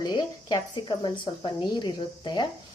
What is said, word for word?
capsicum ಅಲ್ಲಿ ಸ್ವಲ್ಪ ನೀರಿರುತ್ತೆ,